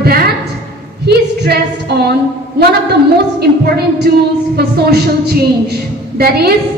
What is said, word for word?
that, he stressed on one of the most important tools for social change, that is